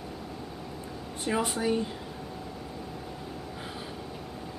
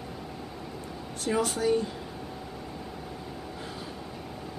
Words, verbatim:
Seriously?